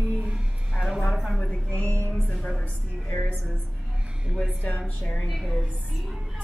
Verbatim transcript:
I had a lot of fun with the games, and Brother Steve Ayers was wisdom, sharing his